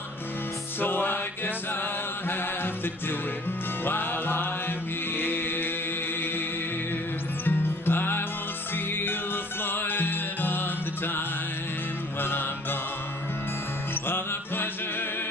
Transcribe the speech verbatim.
So I guess I'll have to do it while I'm here. I won't feel the Floyd of the time when I'm gone. Well, the pleasure